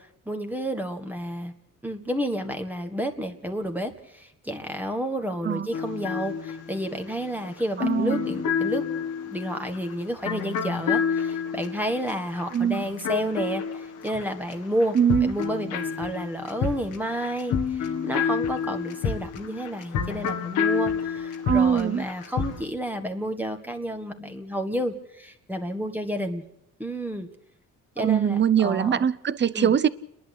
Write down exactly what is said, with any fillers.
mua những cái đồ mà ừm, giống như nhà bạn là bếp nè, bạn mua đồ bếp, chảo rồi Ờ. nồi chiên không dầu. Tại vì bạn thấy là khi mà Ờ. bạn lướt điện bạn lướt điện thoại thì những cái khoảng thời gian chờ á, bạn thấy là họ Ừm. đang sale nè, cho nên là bạn mua, bạn mua Ừm. bởi vì bạn sợ là lỡ ngày mai nó hông có còn được sale đậm như thế này, cho nên là bạn mua. Rồi Ừm. mà không chỉ là bạn mua cho cá nhân mà bạn hầu như là bạn mua cho gia đình. Ừm, cho nên Ừm, là mua nhiều lắm ờ, bạn ơi, cứ thấy ừm. thiếu gì